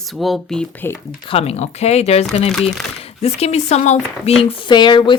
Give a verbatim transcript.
will be pay- coming, okay? There's going to be, this can be someone being fair with